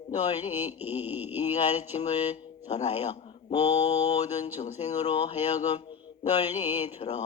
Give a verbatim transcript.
널리 이 가르침을 설하여 모든 중생으로 하여금 널리 들어